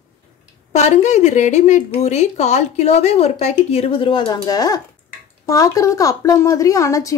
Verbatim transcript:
பாருங்க, இது ரெடிமேட் பூரி. கால் கிலோவே ஒரு பேக்கெட் இருபது ரூபா தாங்க. பார்க்கறதுக்கு அப்பளம் மாதிரி, ஆனால்